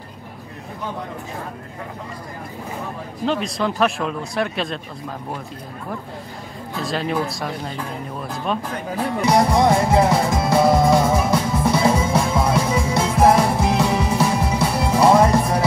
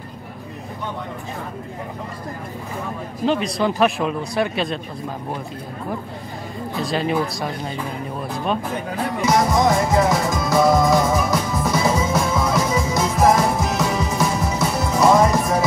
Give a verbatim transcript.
No viszont hasonló szerkezet az már volt ilyenkor, ezernyolcszáznegyvennyolcban.